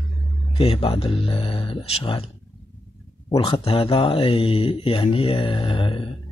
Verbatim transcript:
فيه بعض الأشغال، والخط هذا يعني